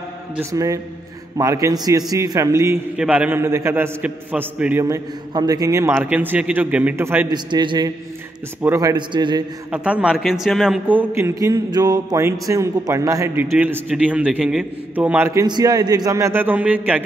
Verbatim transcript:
जिसमें मार्केंसिएसी फैमिली के बारे में हमने देखा था इसके फर्स्ट वीडियो में। हम देखेंगे मार्केंसिया की जो गेमेटोफाइट स्टेज है, स्पोरोफाइट स्टेज है, अर्थात मार्केंसिया में हमको किन किन जो पॉइंट्स हैं उनको पढ़ना है, डिटेल स्टडी हम देखेंगे। तो मार्केंसिया यदि एग्जाम में आता है तो हम क्या